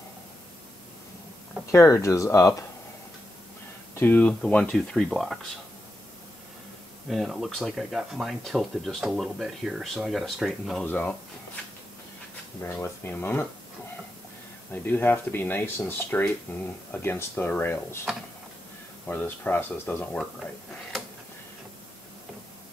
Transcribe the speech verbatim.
carriages up to the one, two, three blocks. And it looks like I got mine tilted just a little bit here, so I got to straighten those out. Bear with me a moment. They do have to be nice and straight and against the rails, or this process doesn't work right.